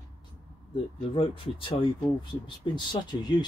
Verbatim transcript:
the, the rotary table. It's been such a use